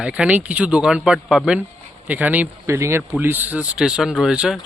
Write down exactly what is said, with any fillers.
এখানেই কিছু দোকানপাট পাবেন। এখানেই পেলিংয়ের পুলিশ স্টেশন রয়েছে।